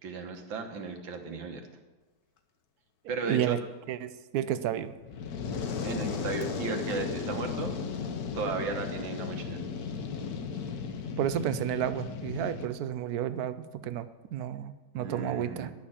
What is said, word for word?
que ya no está, en el que la tenía abierta. Pero de Y en hecho, el que es el que está vivo. en el que está vivo y el que está muerto, todavía la tiene en la mochila. Por eso pensé en el agua. Y dije, ay, por eso se murió el vago, porque no, no, no tomó agüita.